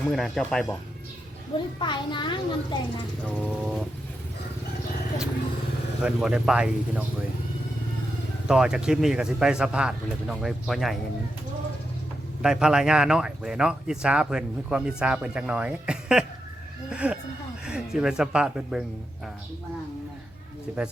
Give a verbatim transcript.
มื้อน่ะเจ้าไปบ่บ่ได้ไปนะงานแต่งนะโอ้เพิ่นบ่ได้ไปพี่น้องเอ้ยต่อจากคลิปนี้ก็สิไปสัมภาษณ์พุ่นเลยพี่น้องเอ้ยพ่อใหญ่เห็นได้ภรรยาน้อยพุ่นเลยเนาะอิจฉาเพิ่นมีความอิจฉาเพิ่นจังน้อยสิไปสัมภาษณ์เพิ่นเบิ่งอ่าสิไป